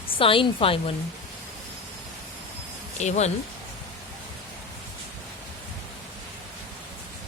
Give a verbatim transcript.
sin phi one, a one